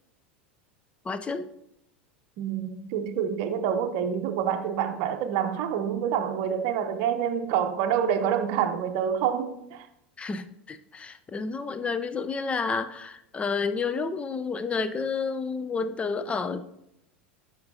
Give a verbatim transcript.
Có chứ. Ừm, thử thử kể cho tớ một cái ví dụ mà bạn từng bạn bạn đã từng làm khác với với cả mọi người được xem, và tớ nghe xem có có đâu đấy có đồng cảm với tớ không. Ừ, không mọi người, ví dụ như là ờ, nhiều lúc mọi người cứ muốn tớ ở